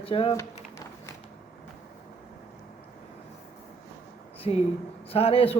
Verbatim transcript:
ਚ ਸੀ ਸਾਰੇ